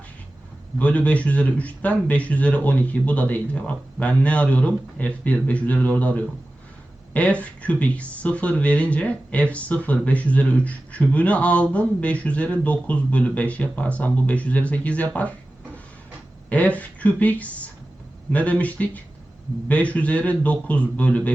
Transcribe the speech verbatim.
Bölü beş üzeri üçten beş üzeri on iki. Bu da değil cevap. Ben ne arıyorum? F bir. beş üzeri dördü arıyorum. F kübik sıfır verince F sıfır beş üzeri üç kübünü aldın. beş üzeri dokuz bölü beş yaparsan bu beş üzeri sekiz yapar. F küp x ne demiştik? beş üzeri dokuz bölü beş.